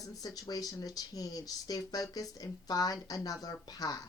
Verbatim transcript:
situation to change. Stay focused and find another path.